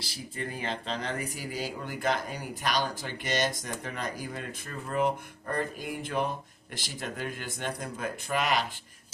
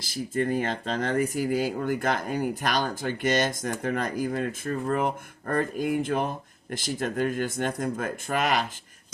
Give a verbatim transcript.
She didn't yet. Now they say they ain't really got any talents or gifts, and that they're not even a true real earth angel. That she that they're just nothing but trash.